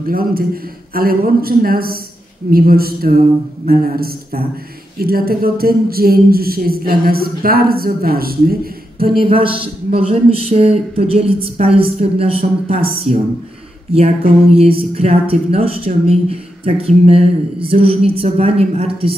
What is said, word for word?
poglądy, ale łączy nas miłość do malarstwa. I dlatego ten dzień dzisiaj jest dla nas bardzo ważny, ponieważ możemy się podzielić z Państwem naszą pasją, jaką jest kreatywnością i takim zróżnicowaniem artystycznym.